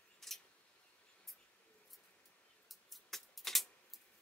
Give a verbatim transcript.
(no speech)